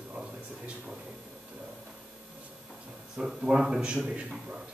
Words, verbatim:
Automatic citation blocking. But, uh, so the one of them should actually be right.